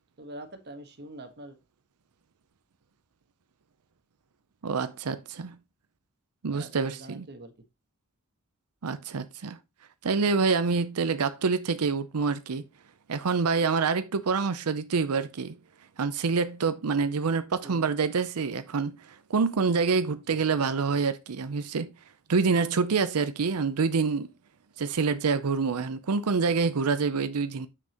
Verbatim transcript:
তবে রাতেরটা আমি শিওর না আপনার। ও আচ্ছা আচ্ছা, বুঝতে পারছি। আচ্ছা আচ্ছা, তাইলে ভাই আমি তাহলে গাবতলী থেকে উঠবো আর কি। এখন ভাই আমার আরেকটু পরামর্শ দিতে হইব আর কি। এখন সিলেট তো মানে জীবনের প্রথমবার যাইতেছি, এখন কোন কোন জায়গায় ঘুরতে গেলে ভালো হয় আর কি। আমি হচ্ছে দুই দিনের ছুটি আছে আর কি, দুই দিন যে সিলেট জায়গা ঘুরবো, এখন কোন কোন জায়গায় ঘোরা যাবে এই দুই দিন?